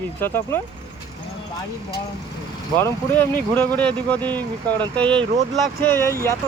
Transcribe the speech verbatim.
চাচা আপনার বাড়ি বহরমপুরে? এমনি ঘুরে ঘুরে এদিক ওদিক বিক্রি করেন? তো এই রোদ লাগছে, এই এত